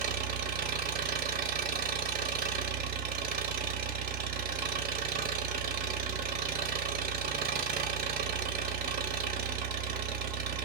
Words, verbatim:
(no speech)